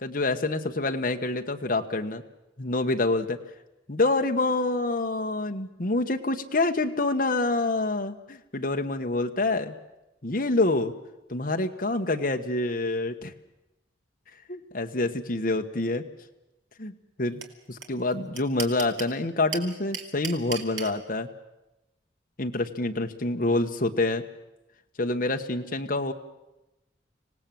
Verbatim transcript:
तो जो ऐसे ना, सबसे पहले मैं ही कर लेता हूँ, फिर आप करना। नोबिता बोलते हैं, डोरेमोन मुझे कुछ गैजेट दो ना। फिर डोरेमोन ही बोलता है, ये लो तुम्हारे काम का गैजेट। ऐसी ऐसी चीजें होती है। फिर उसके बाद जो मजा आता है ना इन कार्टून से, सही में बहुत मजा आता है। इंटरेस्टिंग इंटरेस्टिंग रोल्स होते हैं। चलो मेरा शिनचैन का हो